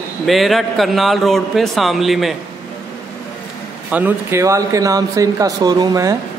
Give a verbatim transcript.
Meerut Karnal road पे शामली में अनुज खेवाल के नाम से इनका शोरूम है।